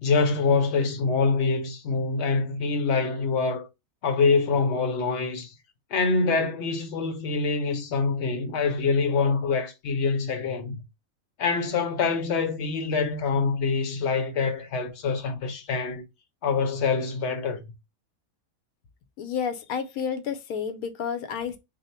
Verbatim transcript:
Just watch the small waves move and feel like you are away from all noise. And that peaceful feeling is something I really want to experience again. And sometimes I feel that calm place like that helps us understand ourselves better. Yes, I feel the same because I